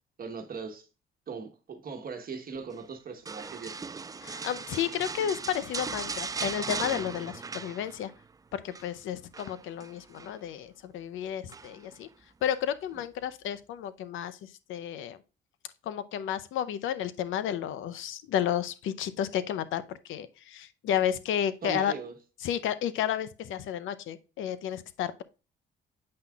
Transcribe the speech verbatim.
con otras, como, como por así decirlo, con otros personajes. Um, sí, creo que es parecido a Minecraft en el tema de lo de la supervivencia, porque pues es como que lo mismo, ¿no? De sobrevivir este y así. Pero creo que Minecraft es como que más, este, como que más movido en el tema de los, de los bichitos que hay que matar, porque ya ves que cada, sí, ca- y cada vez que se hace de noche, eh, tienes que estar